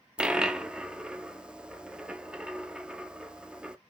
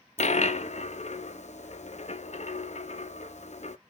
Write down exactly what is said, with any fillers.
(no speech)